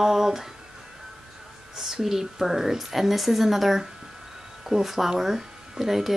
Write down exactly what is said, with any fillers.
called Sweetie Birds, and this is another cool flower that I did.